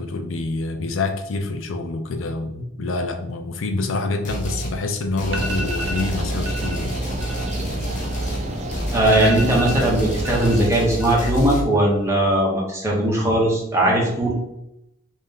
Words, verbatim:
بتقول بي... بيساعد كتير في الشغل وكده. لا لا مفيد بصراحة جدا، بس بحس ان هو برضه ليه مساوئ كتير. آه يعني انت مثلا بتستخدم الذكاء الاصطناعي في يومك ولا ما بتستخدموش خالص؟ عارف طول